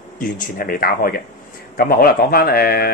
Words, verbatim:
完全係未打開嘅。咁啊好啦，講翻誒